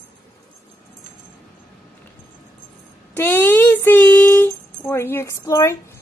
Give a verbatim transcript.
Daisy, what are you exploring?